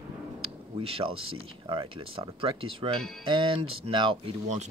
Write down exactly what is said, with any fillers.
We shall see. All right, let's start a practice run. And now it wants